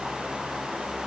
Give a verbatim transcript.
(no speech)